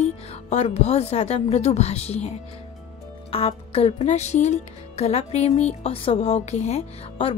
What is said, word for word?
और बहुत ज़्यादा मृदुभाषी हैं। आप कल्पनाशील, कला प्रेमी और स्वभाव के हैं और